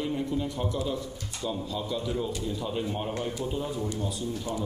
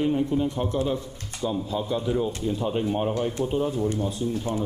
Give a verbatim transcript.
Մենք ունենք հակառակ կամ հակադրող ենթադրենք մարաղային կոտորած, որի մասին ընդհանուր